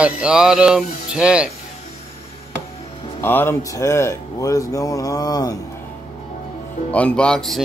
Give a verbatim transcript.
Autumn Tech. Autumn Tech. What is going on? Unboxing.